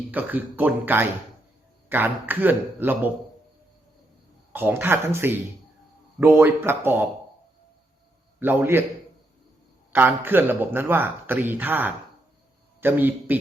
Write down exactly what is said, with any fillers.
ก็คือกลไกการเคลื่อนระบบของธาตุทั้งสี่โดยประกอบเราเรียกการเคลื่อนระบบนั้นว่าตรีธาตุจะมีปิ